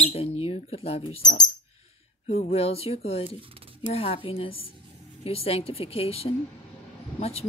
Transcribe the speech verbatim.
than you could love yourself, who wills your good, your happiness, your sanctification, much